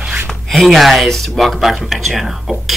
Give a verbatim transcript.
Hey guys, welcome back to my channel. Okay.